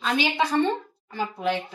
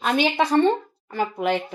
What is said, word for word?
আমি একটা খামো, আমার পোলাই একটা